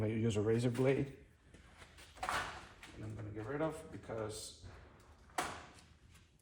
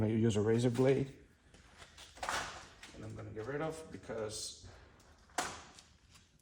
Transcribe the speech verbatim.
I use a razor blade, and I'm gonna get rid of because